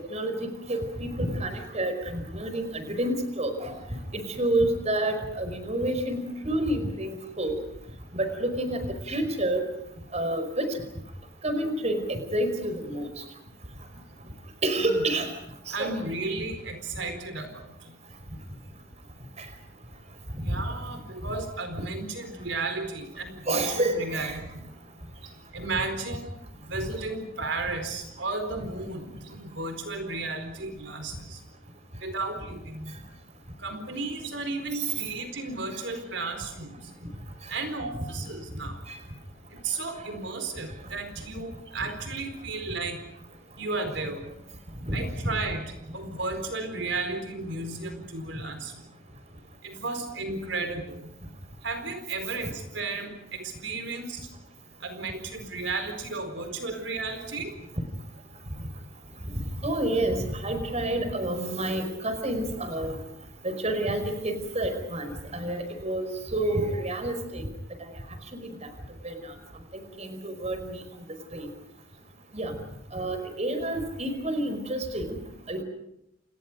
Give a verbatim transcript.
Technology kept people connected and learning uh, didn't stop. It shows that uh, innovation truly brings hope. But looking at the future, uh, which upcoming trend excites you the most? I'm really excited about. Yeah, because augmented reality and virtual reality. Imagine visiting Paris or the moon through virtual reality glasses without leaving home. Companies are even creating virtual classrooms and offices now. It's so immersive that you actually feel like you are there. I tried a virtual reality museum tour last week. It was incredible. Have you ever exper- experienced augmented reality or virtual reality? Oh yes, I tried uh, my cousin's uh, virtual reality headset once. Uh, it was so realistic that I actually ducked when uh, something came toward me on the screen. Yeah, uh, the A I is equally interesting. Uh,